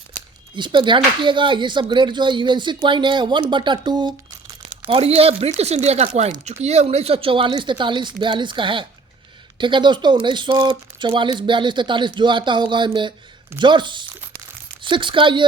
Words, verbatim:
इस पर ध्यान रखिएगा, ये सब ग्रेड जो है यूएनसी क्वाइन है वन बटा टू, और ये ब्रिटिश इंडिया का क्वाइन, चूँकि ये उन्नीस सौ चौवालीस तैंतालीस बयालीस का है। ठीक है दोस्तों, उन्नीस सौ चौवालीस बयालीस तैंतालीस जो आता होगा इनमें जॉर्ज सिक्स का ये